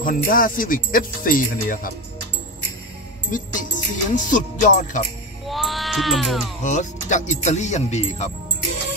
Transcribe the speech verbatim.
Honda Civic เอฟ ซี คันนี้ครับมิติเสียงสุดยอดครับชุดลำโพงเฮิร์ตซ์จากอิตาลีอย่างดีครับ